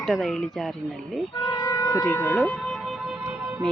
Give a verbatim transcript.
ಬೆಟ್ಟದ ಇಳಿಜಾರಿನಲ್ಲಿ ಕುರಿಗಳು